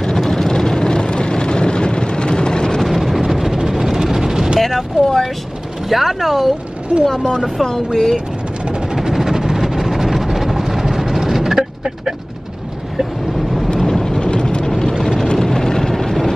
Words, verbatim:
And of course, y'all know who I'm on the phone with.